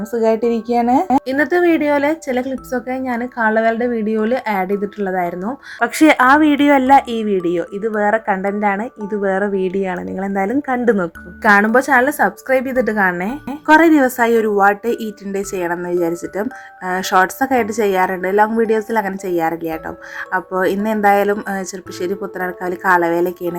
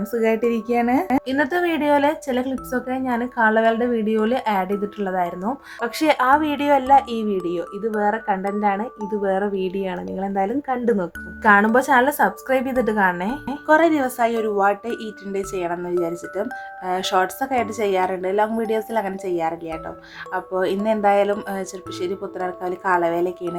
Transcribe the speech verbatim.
സുഖമായിട്ടിരിക്കുകയാണ്. ഇന്നത്തെ വീഡിയോയിൽ ചില ക്ലിപ്സൊക്കെ ഞാൻ കാളവേലയുടെ വീഡിയോയിൽ ആഡ് ചെയ്തിട്ടുള്ളതായിരുന്നു. പക്ഷേ ആ വീഡിയോ അല്ല ഈ വീഡിയോ. ഇത് വേറെ കണ്ടന്റ് ആണ്, ഇത് വേറെ വീഡിയോ ആണ്. നിങ്ങൾ എന്തായാലും കണ്ടു നോക്കൂ. കാണുമ്പോൾ ചാനൽ സബ്സ്ക്രൈബ് ചെയ്തിട്ട് കാണണേ. കുറെ ദിവസമായി ഒരു വാട്ട് ഈറ്റ് ഡേ ചെയ്യണം എന്ന് വിചാരിച്ചിട്ടും ഷോർട്സ് ഒക്കെ ആയിട്ട് ചെയ്യാറുണ്ട്. ലോങ് വീഡിയോസിൽ അങ്ങനെ ചെയ്യാറില്ല കേട്ടോ. അപ്പോൾ ഇന്ന് എന്തായാലും ചെറുപ്പശ്ശേരി പുത്തനർക്കാവിൽ കാളവേലയൊക്കെയാണ്.